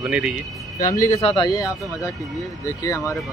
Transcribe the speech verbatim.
बनी रहिए, फैमिली के साथ आइए, यहाँ पे मजा कीजिए, देखिए हमारे